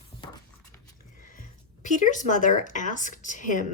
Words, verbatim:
Peter's mother asked him